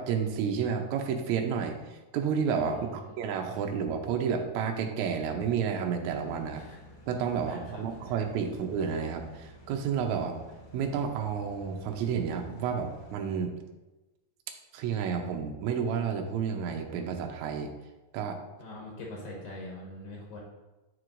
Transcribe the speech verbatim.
เจนซีใช่ไหมครับก็เฟียสเฟียสหน่อยก็พวกที่แบบว่ามีอนาคตหรือว่าพวกที่แบบป้าแก่ๆแล้วไม่มีอะไรทำในแต่ละวันนะครับก็ต้องแบบว่าคอยปลีกคนอื่นอะไรครับก็ซึ่งเราแบบว่าไม่ต้องเอาความคิดเห็นเนี่ยครับว่าแบบมันคือยังไงอะผมไม่รู้ว่าเราจะพูดยังไงเป็นภาษาไทยก็อ่ามันเก็บมาใส่ใจอะมันไม่ควร